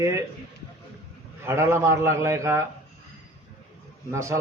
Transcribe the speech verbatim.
हाडाला मार लागलाय का, नसा